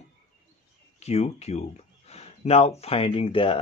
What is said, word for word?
q cube. Now finding the